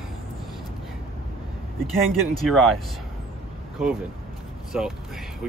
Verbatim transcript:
it can get into your eyes, COVID. So we